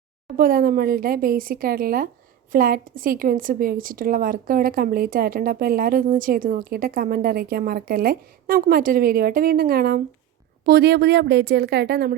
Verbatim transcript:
അപ്പോൾ ഇതാ നമ്മളുടെ ബേസിക് ആയിട്ടുള്ള ഫ്ലാറ്റ് സീക്വൻസ് ഉപയോഗിച്ചിട്ടുള്ള വർക്ക് ഇവിടെ കംപ്ലീറ്റ് ആയിട്ടുണ്ട്. അപ്പോൾ എല്ലാവരും ഇതൊന്ന് ചെയ്ത് നോക്കിയിട്ട് കമൻറ്റ് അറിയിക്കാൻ മറക്കല്ലേ. നമുക്ക് മറ്റൊരു വീഡിയോ ആയിട്ട് വീണ്ടും കാണാം. പുതിയ പുതിയ അപ്ഡേറ്റുകൾക്കായിട്ട് നമ്മുടെ